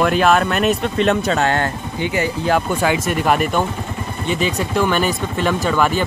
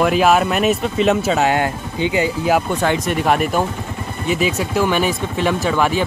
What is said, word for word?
और यार मैंने इस पर फिल्म चढ़ाया है, ठीक है, ये आपको साइड से दिखा देता हूँ। ये देख सकते हो मैंने इस पर फिल्म चढ़वा दिया